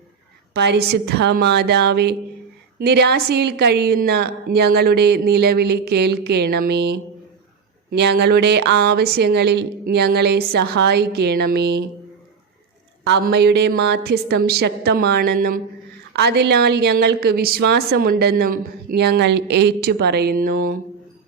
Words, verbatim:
പരിശുദ്ധ മാതാവേ, നിരാശയിൽ കഴിയുന്ന ഞങ്ങളുടെ നിലവിളി കേൾക്കണമേ. ഞങ്ങളുടെ ആവശ്യങ്ങളിൽ ഞങ്ങളെ സഹായിക്കണമേ. അമ്മയുടെ മാധ്യസ്ഥം ശക്തമാണെന്നും അതിനാൽ ഞങ്ങൾക്ക് വിശ്വാസമുണ്ടെന്നും ഞങ്ങൾ ഏറ്റുപറയുന്നു.